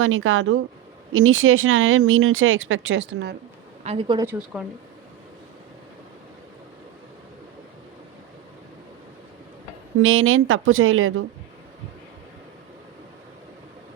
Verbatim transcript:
అని కాదు, ఇనిషియేషన్ అనేది మీ నుంచే ఎక్స్పెక్ట్ చేస్తున్నారు, అది కూడా చూసుకోండి. నేనేం తప్పు చేయలేదు,